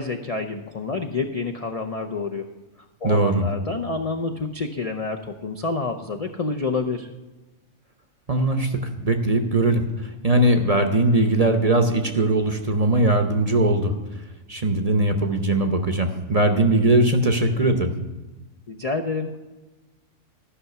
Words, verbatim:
zeka gibi konular yepyeni kavramlar doğuruyor. O Doğru. alanlardan anlamlı Türkçe kelimeler toplumsal hafızada kalıcı olabilir. Anlaştık. Bekleyip görelim. Yani verdiğin bilgiler biraz içgörü oluşturmama yardımcı oldu. Şimdi de ne yapabileceğime bakacağım. Verdiğin bilgiler için teşekkür ederim. Rica ederim.